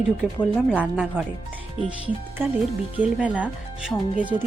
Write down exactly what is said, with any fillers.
ঢুকে পড়লাম রান্নাঘরে। এই শীতকালের বিকেলবেলা সঙ্গে যদি